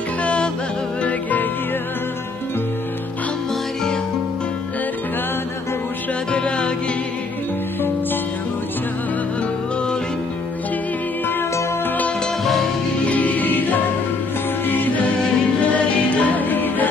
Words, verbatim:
veía, a María cercana, uša dragi, cielo ťa volim ti ja. Ide, ide, ide, ide.